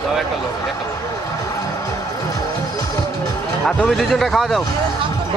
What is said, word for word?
আর তুমি দুজনটা খাওয়া দাও।